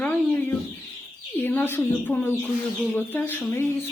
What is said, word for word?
І нашою помилкою було те, що ми її